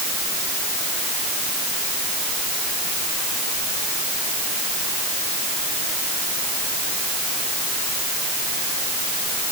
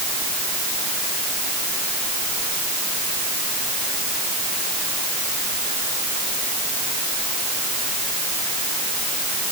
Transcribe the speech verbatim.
(no speech)